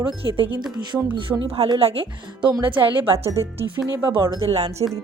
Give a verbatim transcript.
পুরো খেতে কিন্তু ভীষণ ভীষণই ভালো লাগে। তোমরা চাইলে বাচ্চাদের টিফিনে বা বড়দের লাঞ্চে